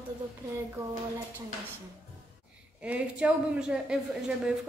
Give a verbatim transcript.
do dobrego leczenia się. Chciałbym, żeby w